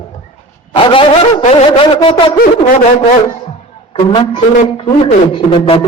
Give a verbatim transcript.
তোমার ছেলের কি হয়েছিল দাদু?